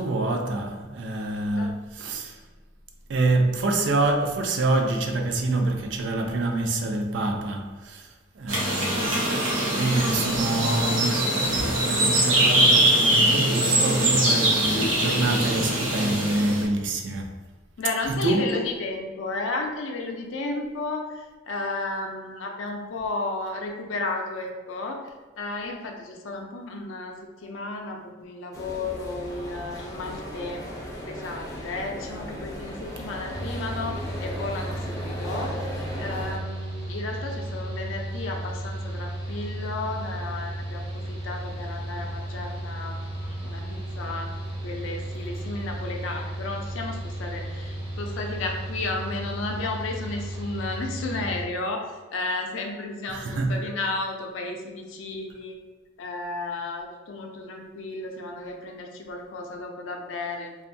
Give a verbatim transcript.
vuota. Eh, eh, forse, o- forse oggi c'era casino perché c'era la prima messa del Papa. Eh, quindi sono, sono giornate stupende, bellissime. Beh, non E anche a tu? livello di tempo, eh, anche a livello di tempo ehm, abbiamo un po' recuperato, ecco. Eh, infatti c'è stata un po' una settimana proprio in lavoro, in, in maltempo, proprio pesante, eh. Diciamo che quei fine settimana arrivano e volano subito. Ehm, in realtà c'è stato un venerdì abbastanza tranquillo, ne, ne abbiamo approfittato per andare a mangiare una, una pizza, quelle stile simili napoletane, però non ci siamo spostate spostati da qui, o almeno non abbiamo preso nessun, nessun aereo, eh, sempre ci siamo spostati in auto, paesi vicini, eh, tutto molto tranquillo, siamo andati a prenderci qualcosa dopo da bere.